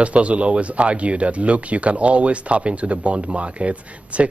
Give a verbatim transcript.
Investors will always argue that, look, you can always tap into the bond market, take